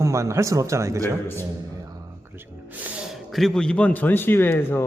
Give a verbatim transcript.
만 할 수는 없잖아요, 그죠? 네, 그렇습니다. 네, 아, 그러시군요. 그리고 이번 전시회에서